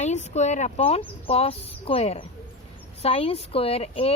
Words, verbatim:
sin square upon cos square. Sin square a